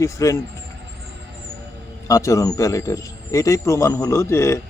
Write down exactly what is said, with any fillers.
Different আচরণ প্যালেটের। এটাই প্রমাণ হলো যে